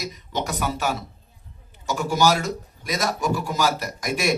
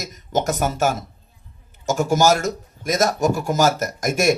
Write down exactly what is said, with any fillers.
ఒక సంతానం, ఒక కుమారుడు లేదా ఒక కుమార్తె అయితే